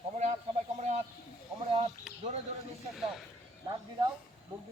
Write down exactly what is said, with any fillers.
কোমরে হাত, সবাই কোমরে হাত, কোমরে হাত, জোরে জোরে নিঃশ্বাস নাও, নাক দিয়ে দাও।